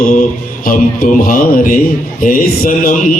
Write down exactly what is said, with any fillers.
हम तुम्हारे है सनम।